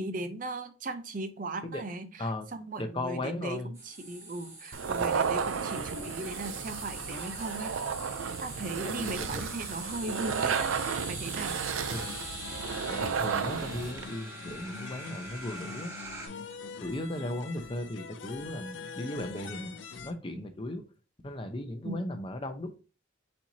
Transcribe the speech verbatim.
Đi đến ờ, trang trí quán Cái đ này, ờ, xong mọi decor người quán đến đấy thôi. cũng chỉ ừ, mọi người đến đấy cũng chỉ chú ý đến là xem có ảnh đẹp hay không ấy. Ta thấy đi mấy quán như thế nó hơi vô nghĩa. Mày thấy nào? Ừm, thường thường nếu mà đi đi để một cái quán nào nó vừa đủ á, chủ yếu tới ra quán cà phê thì ta chủ yếu là đi với bạn bè thì nói chuyện là chủ yếu, nên là đi những cái quán nào mà nó đông đúc